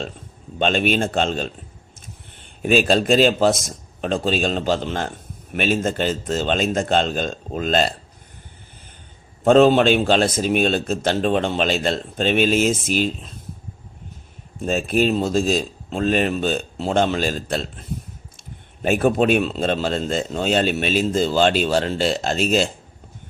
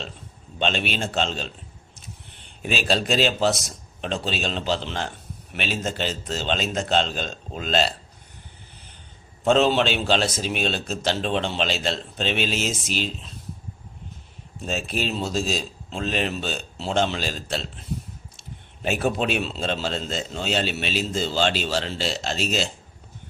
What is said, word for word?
பலவீன கால்கள். இதே கல்கரியாபாஸ் ஓட குறிகள்னு பார்த்தோம்னா மெலிந்த கழுத்து, வளைந்த கால்கள் உள்ள பருவமடையும் கால சிறுமிகளுக்கு தண்டுவடம் வளைதல், பிறவிலேயே சீ இந்த கீழ் முதுகு முள்ளெலும்பு மூடாமல் இருத்தல். லைக்கோபோடியம்ங்கிற மருந்து நோயாளி மெலிந்து வாடி வறண்டு அதிக